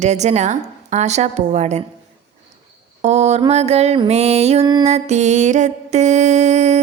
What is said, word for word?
രചന ആശാ പൂവാടൻ. ഓർമ്മകൾ മേയുന്ന തീരത്ത്